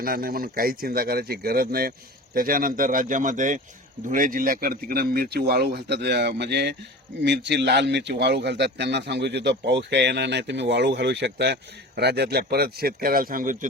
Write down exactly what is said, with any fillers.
नाही म्हणून काही चिंता करायची गरज नाही। त्याच्यानंतर राज्यामध्ये धुळे जिल्ह्याकडे तिकडे मिरची वाळू घालतात, म्हणजे मिरची लाल मिरची वाळू घालतात। त्यांना सांगू इच्छितो पाऊस काय येणार नाही, तुम्ही वाळू घालू शकता। राज्यातल्या परत शेतकऱ्याला सांगू इच्छितो